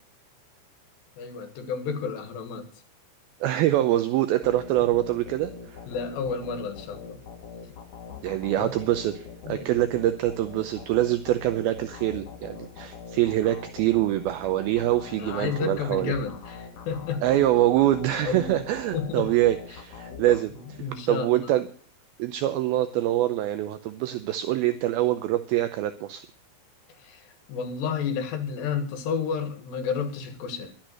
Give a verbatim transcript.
ايوه، انتوا جنبكم الاهرامات. ايوه مظبوط. انت رحت الاهرامات قبل كده؟ لا، اول مره ان شاء الله. يعني هتتبسط. اكد لك ان انت هتتبسط، ولازم تركب هناك الخيل يعني. خيل هناك كتير وبيبقى حواليها، وفي انا جمال عايز كمان اركب حواليها. الجمل. ايوه موجود. طبيعي. لازم. ان طب شاء وانت، الله. ان شاء الله تنورنا يعني وهتتبسط. بس قول لي انت الاول، جربت ايه اكلات مصر؟ والله لحد الان تصور ما جربتش الكشري.